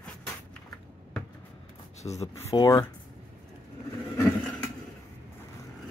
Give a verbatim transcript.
This is the before.